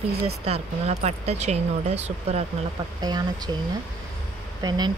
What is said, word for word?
Pieces தான் இருக்கும். நல்லா பட்டை செயினோட சூப்பராக இருக்கும். நல்லா பட்டையான செயின் பெண்டன்ட்